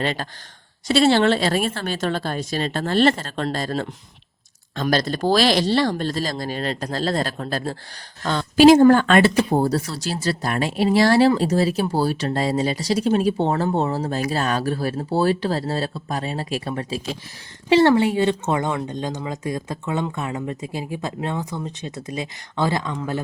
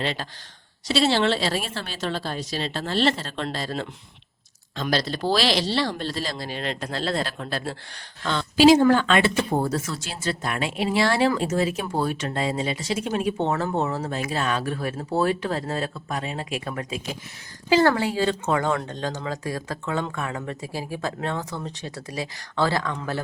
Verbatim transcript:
കേട്ടോ. ശരിക്കും ഞങ്ങൾ ഇറങ്ങിയ സമയത്തുള്ള കാഴ്ചയാണ് കേട്ടോ. നല്ല തിരക്കുണ്ടായിരുന്നു. അമ്പലത്തിൽ പോയ എല്ലാ അമ്പലത്തിലും അങ്ങനെയാണ് കേട്ടോ, നല്ല തിരക്കുണ്ടായിരുന്നു. പിന്നെ നമ്മൾ അടുത്ത് പോയത് സുചീന്ദ്രത്താണ്. ഞാനും ഇതുവരെയ്ക്കും പോയിട്ടുണ്ടായിരുന്നില്ല കേട്ടോ. ശരിക്കും എനിക്ക് പോകണം പോകണമെന്ന് ഭയങ്കര ആഗ്രഹമായിരുന്നു. പോയിട്ട് വരുന്നവരൊക്കെ പറയണ കേൾക്കുമ്പോഴത്തേക്ക്. പിന്നെ നമ്മൾ ഈ ഒരു കുളം ഉണ്ടല്ലോ, നമ്മളെ തീർത്ഥക്കുളം കാണുമ്പോഴത്തേക്ക് എനിക്ക് പത്മനാഭസ്വാമി ക്ഷേത്രത്തിലെ ആ ഒരു അമ്പലം